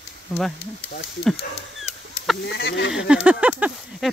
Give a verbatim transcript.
वाह